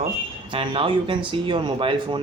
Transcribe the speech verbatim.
and now you can see your mobile phone